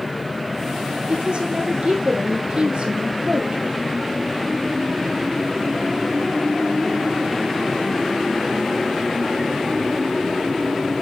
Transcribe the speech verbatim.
Because you never give it any peace or any hope.